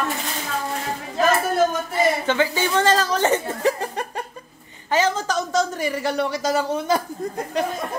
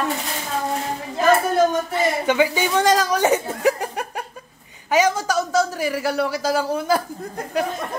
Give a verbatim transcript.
Sa birthday mo na lang ulit. Hayaan mo taon-taon, re-regalo kita ng unan.